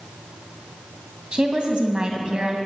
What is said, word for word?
Shapeless as he might appear